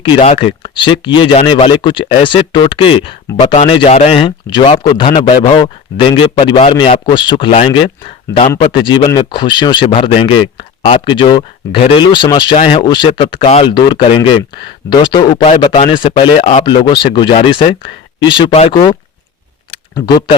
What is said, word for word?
की राख से किए जाने वाले कुछ ऐसे टोटके बताने जा रहे हैं जो आपको धन वैभव देंगे, परिवार में आपको सुख लाएंगे, दाम्पत्य जीवन में खुशियों से भर देंगे, आपकी जो घरेलू समस्याएं हैं उसे तत्काल दूर करेंगे। दोस्तों, उपाय बताने से पहले आप लोगों से गुजारिश है, इस उपाय को गुप्त